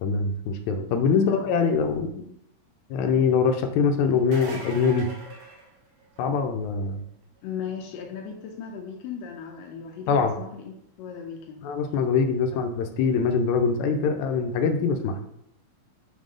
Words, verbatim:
تمام مش مشكلة. طب بالنسبة بقى يعني لو يعني لو رشحت لي مثلا أغنية أجنبي، صعبة ولا؟ ماشي، اجنبي بتسمع ذا ويكند؟ انا الوحيده اللي بسمعه طبعا. الانجليزي هو ذا ويكند. أنا بسمع ذا ويكند، بسمع ذا ستيل، Imagine دراجونز، أي فرقة من الحاجات دي بسمعها.